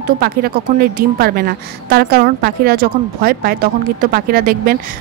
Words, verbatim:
তো পাখিরা কখনোই ডিম পারবে না। তার কারণ পাখিরা যখন ভয় পায় তখন কিন্তু পাখিরা দেখবেন